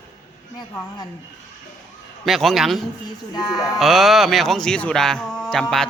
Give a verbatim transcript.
แม่ของเงินแม่ของหยังเออแม่ของศรีสุดาจำปา